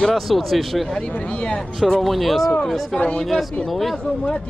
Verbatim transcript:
Красавцейший Романеску, Креско Романеску, новый.